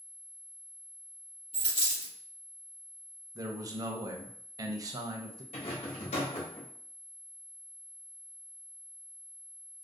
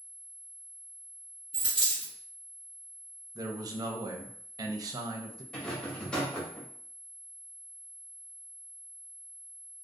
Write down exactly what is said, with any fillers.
There was nowhere any sign of the